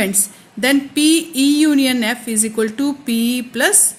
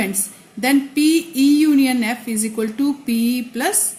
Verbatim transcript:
Then P E union F is equal to P plus